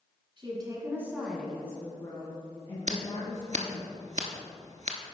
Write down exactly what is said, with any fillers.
She had taken a side against the throne, and could not return.